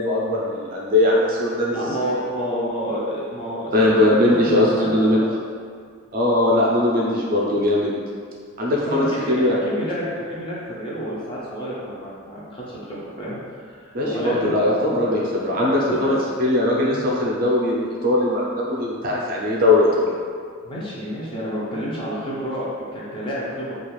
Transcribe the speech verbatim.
أكبر من الأندية عندك سوبر ما ديربيز؟ هو ما هو ما هو زي ما انت بندش قصدك نونو مندش. اه اه لا نونو مندش برضه جامد. عندك بس فرانس اكيد كيليا. اكيد لعب اكيد لعب في الريال وهو لسه عيل صغير فما ما خدش الخبره فاهم. ماشي هو برضه، لعب لا يعتبر راجل خبرة. عندك كفاراتسخيليا كيليا راجل لسه واخد الدوري الإيطالي مع نابولي، وأنت عارف يعني إيه دوري إيطالي. ماشي ماشي انا ما بتكلمش على خبره ك... كلاعب خبره.